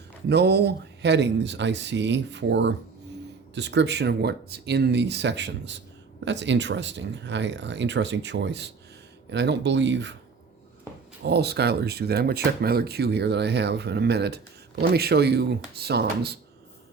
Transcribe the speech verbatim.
No headings I see for description of what's in these sections. That's interesting. I, uh, interesting choice. And I don't believe all Skylers do that. I'm going to check my other queue here that I have in a minute. But let me show you Psalms.